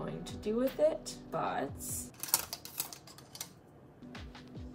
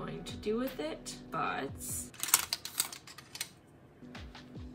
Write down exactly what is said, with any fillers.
going to do with it, but